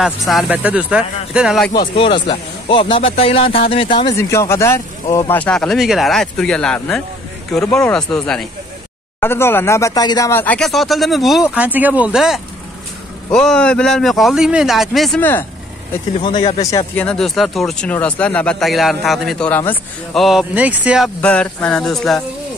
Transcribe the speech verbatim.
Nasibsa albatta do'stlar. Bitta like bosib ko'rasizlar. Xo'p, navbatdagilarni taqdim etamiz imkon qadar. Xo'p, mana shunaqa qilib egalari aytib turganlarini ko'rib boraverasizlar o'zlaring. Qadrdonlar, navbatdagidan aka sotildimi bu? Qanchaga bo'ldi? Oy, bilolmay qoldingmi endi, aytmaysizmi? E, telefonda gaplashyapti ekan do'stlar, to'g'ri tushunaverasizlar. Navbatdagilarni taqdim etaveramiz. Hop, Nexia bir mana do'stlar.